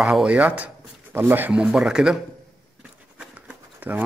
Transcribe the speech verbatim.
حلويات طلعهم من برا كده. تمام.